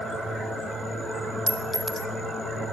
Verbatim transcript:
(no speech)